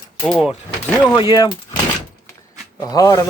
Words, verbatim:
От. В нього є гарна